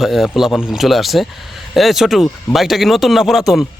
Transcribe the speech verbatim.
পোলাপান চলে আসছে। এই ছোটু, বাইকটা কি নতুন না পুরাতন?